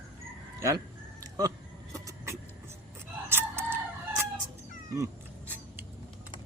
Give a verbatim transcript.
Yan. Huh. Mm.